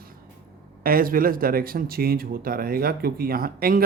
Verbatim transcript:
as well as direction change होता रहेगा, क्योंकि यहाँ एंगल